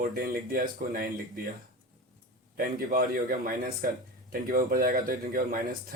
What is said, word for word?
Fourteen लिख दिया, इसको नाइन लिख दिया। टेन की पावर ये हो गया माइनस का, टेन की पावर ऊपर जाएगा तो टेन की पावर माइनस